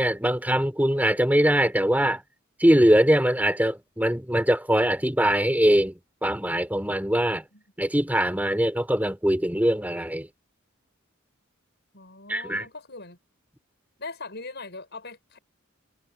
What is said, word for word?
บางคำคุณอาจจะไม่ได้แต่ว่าที่เหลือเนี่ยมันอาจจะมันมันจะคอยอธิบายให้เองความหมายของมันว่าไอ้ที่ผ่านมาเนี่ยเขากำลังคุยถึงเรื่องอะไรอ๋อใช่ไหมก็คือเหมือนได้ศัพท์นิดๆหน่อยๆก็เอาไป